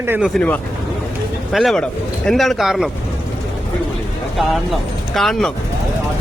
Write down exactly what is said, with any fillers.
Cinema നല്ല പടം. എന്താണ് കാരണം? കാണണം കാണണം